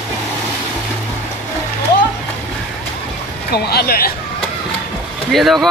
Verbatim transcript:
कमाल है ये देखो।